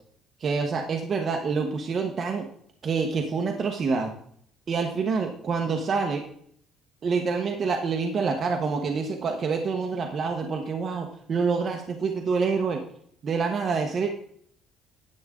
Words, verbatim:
Que, o sea, es verdad, lo pusieron tan que, que fue una atrocidad. Y al final, cuando sale, literalmente la- le limpian la cara, como que dice, cua- que ve todo el mundo le aplaude, porque wow, lo lograste, fuiste tú el héroe. De la nada, de ser